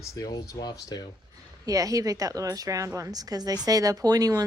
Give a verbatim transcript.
It's the old Swamp's tail. Yeah, he picked out the most round ones because they say the pointy ones